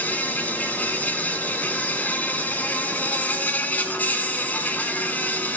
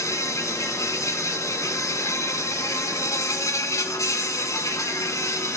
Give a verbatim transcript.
(no speech)